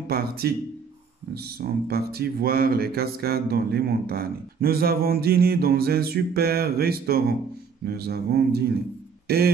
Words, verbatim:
partis. Nous sommes partis voir les cascades dans les montagnes. Nous avons dîné dans un super restaurant. Nous avons dîné. Et